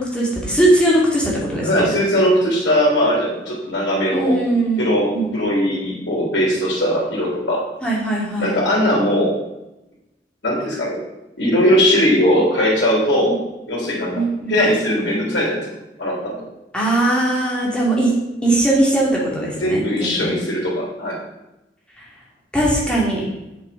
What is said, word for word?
靴下ってスーツ用の靴下ってことですか？スーツ用の靴下、まあ、ちょっと長めの色、黒いをベースとした色とか。はいはいはい。なんか穴も、なんていうんですかね、いろいろ種類を変えちゃうと、要するになんか、部屋にするのめんどくさいじゃないですか、洗ったの。あー、じゃあもうい一緒にしちゃうってことですね。全部一緒にするとか。はい。確かに。